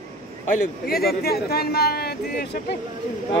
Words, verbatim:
अहिले